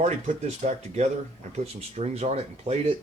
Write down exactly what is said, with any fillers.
already put this back together and put some strings on it and played it.